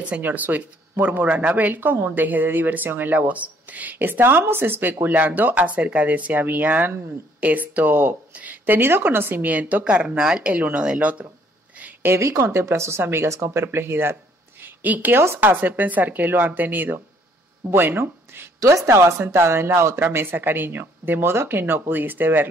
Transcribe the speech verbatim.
señor Swift, murmuró Annabel con un deje de diversión en la voz. Estábamos especulando acerca de si habían esto tenido conocimiento carnal el uno del otro. Evie contempló a sus amigas con perplejidad. ¿Y qué os hace pensar que lo han tenido? Bueno, tú estabas sentada en la otra mesa, cariño, de modo que no pudiste verlo.